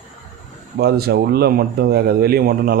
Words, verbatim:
பாதுஷா உள்ளே மட்டும் வேகாது, வெளியே மட்டும் நல்லா